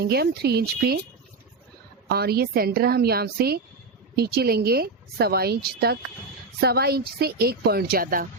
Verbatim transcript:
लेंगे हम three inch पे, और ये सेंटर हम यहाँ से नीचे लेंगे सवा इंच तक, सवा इंच से एक पॉइंट ज्यादा।